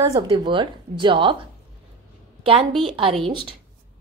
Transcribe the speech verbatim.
of the word job can be arranged